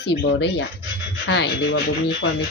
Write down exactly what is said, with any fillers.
สิบ่ได้อยากหายหรือว่าบ่มีความ